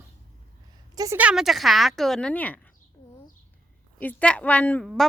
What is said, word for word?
เจสสิก้ามันจะขาเกินนะเนี่ย Is that one